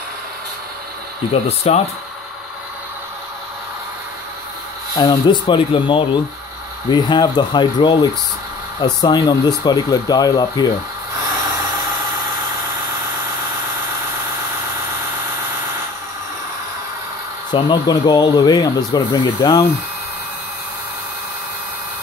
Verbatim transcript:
You got the start. And on this particular model, we have the hydraulics assigned on this particular dial up here. So I'm not going to go all the way, I'm just going to bring it down.